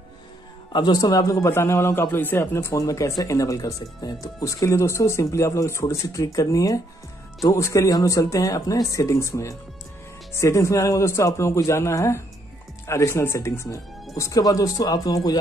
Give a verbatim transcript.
अब दोस्तों मैं आप लोगों को बताने वाला हूँ कि आप लोग इसे अपने फोन में कैसे इनेबल कर सकते हैं। तो उसके लिए दोस्तों सिंपली आप लोग एक छोटी सी ट्रिक करनी है। तो उसके लिए हम लोग चलते हैं अपने सेटिंग्स में। सेटिंग्स में आने के बाद दोस्तों आप लोगों को जाना है एडिशनल सेटिंग्स में। उसके बाद दोस्तों आप लोगों को